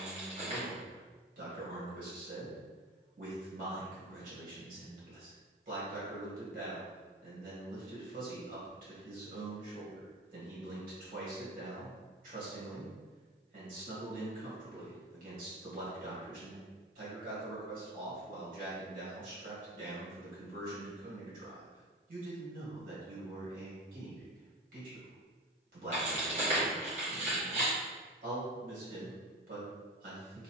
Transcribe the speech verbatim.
"Oh," Doctor Arnquist said, "with my congratulations and blessing." Black Doctor looked at Dal, and then lifted Fuzzy up to his own shoulder. Then he blinked twice at Dal, trustingly, and snuggled in comfortably against the Black Doctor's neck. Tiger got the request off while Jack and Dal strapped down for the conversion to Koenig drive. "You didn't know that you were a guinea pig, did you?" the Black Doctor said, innocently. "I'll miss him, but I think